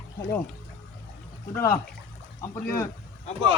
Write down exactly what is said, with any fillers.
Halo. Sudahlah. Ampun ya. Ampun.